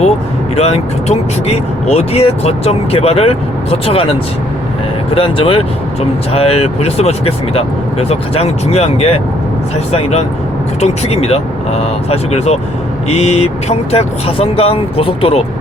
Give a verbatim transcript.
이러한 교통축이 어디에 거점 개발을 거쳐가는지 예, 그러한 점을 좀 잘 보셨으면 좋겠습니다. 그래서 가장 중요한 게 사실상 이런 교통축입니다. 아, 사실 그래서 이 평택 화성강 고속도로